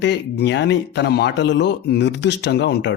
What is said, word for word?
అంటే జ్ఞాని తన మాటలలో నిర్దిష్టంగా ఉంటాడు.